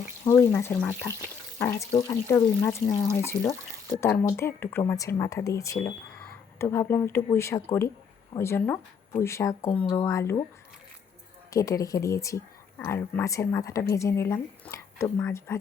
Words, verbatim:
রুই মাছের মাথা। আর আজকেও খানিকটা রুই মাছ নেওয়া হয়েছিল, তো তার মধ্যে এক টুকরো মাছের মাথা দিয়েছিল। তো ভাবলাম একটু পুঁই শাক করি, ওই জন্য পুঁই শাক, কুমড়ো, আলু কেটে রেখে দিয়েছি। আর মাছের মাথাটা ভেজে নিলাম। তো মাছ ভাজা